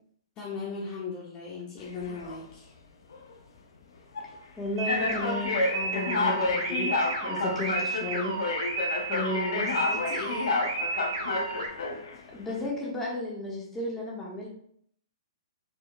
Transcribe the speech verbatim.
تمام الحمد لله، انتي ايه الدنيا معاكي؟ والله أنا تمام قاعدة دلوقتي وذاكرت شوية. وبصي ايه، بذاكر بقى للماجستير اللي أنا بعمله.